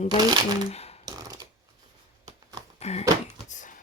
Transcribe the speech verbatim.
Waiting. All right.